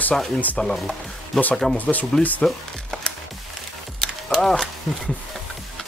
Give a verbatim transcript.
a instalarlo. Lo sacamos de su blister. Ah,